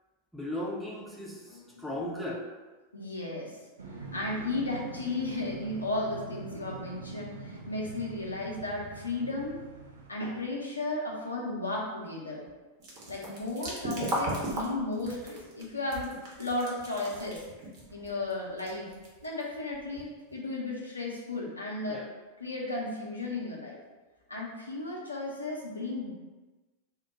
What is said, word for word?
Belongings is stronger. Yes, and it actually, all those things you have mentioned, makes me realize that freedom and pressure often work together. Like more choices mean more stress. If you have lot of choices in your life, then definitely it will be stressful and uh, Yeah. create confusion in your life. And fewer choices bring